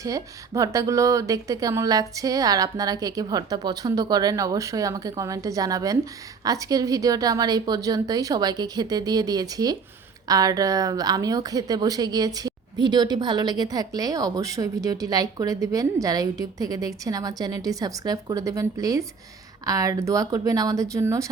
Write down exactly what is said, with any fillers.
ভর্তাগুলো দেখতে কেমন লাগছে আর আপনারা কে কে ভর্তা পছন্দ করেন অবশ্যই আমাকে কমেন্টে জানাবেন। আজকের ভিডিওটা আমার এই পর্যন্তই, সবাইকে খেতে দিয়ে দিয়েছি আর আমিও খেতে বসে গিয়েছি। ভিডিওটি ভালো লেগে থাকলে অবশ্যই ভিডিওটি লাইক করে দিবেন, যারা ইউটিউব থেকে দেখছেন আমার চ্যানেলটি সাবস্ক্রাইব করে দেবেন প্লিজ, আর দোয়া করবেন আমাদের জন্য।